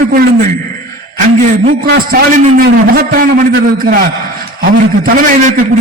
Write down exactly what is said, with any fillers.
கொள்ளுங்கள். அங்கே மு க ஸ்டாலின் மகத்தான மனிதர் இருக்கிறார். அவருக்கு தலைமையில் இருக்கக்கூடிய